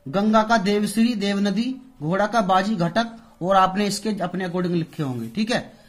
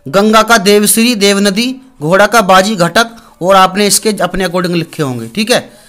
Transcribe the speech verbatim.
गंगा का देवश्री देवनदी, घोड़ा का बाजी घटक, और आपने इसके अपने अकॉर्डिंग लिखे होंगे। ठीक है,